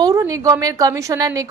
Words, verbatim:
পৌর নিগমের কমিশনার